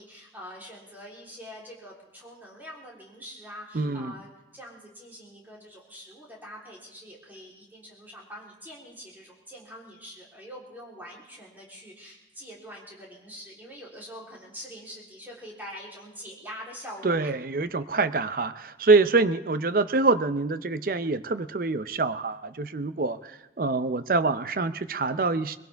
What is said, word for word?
呃，选择一些这个补充能量的零食啊，呃，嗯。这样子进行一个这种食物的搭配，其实也可以一定程度上帮你建立起这种健康饮食，而又不用完全地去戒断这个零食。因为有的时候可能吃零食的确可以带来一种解压的效果嘛。对，有一种快感哈。所以所以你我觉得最后的您的这个建议也特别特别有效哈。就是如果，呃，我在网上去查到一些